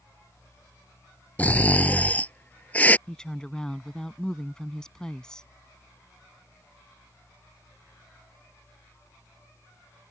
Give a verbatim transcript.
He turned around without moving from his place.